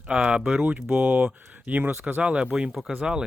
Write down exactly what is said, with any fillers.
а беруть, бо їм розказали або їм показали.